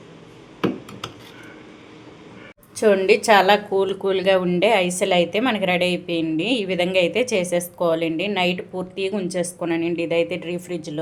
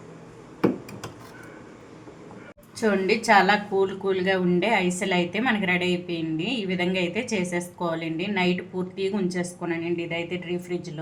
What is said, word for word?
చూడండి, చాలా కూల్ కూల్గా ఉండే ఐసెల్ అయితే మనకి రెడీ అయిపోయింది. ఈ విధంగా అయితే చేసేసుకోవాలండి. నైట్ పూర్తిగా ఉంచేసుకున్నానండి ఇదైతే డీ ఫ్రిడ్జ్లో.